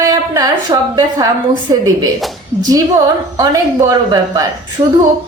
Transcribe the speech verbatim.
আপনার সব ব্যথা মুছে দিবে। জীবন অনেক বড় ব্যাপার, শুধু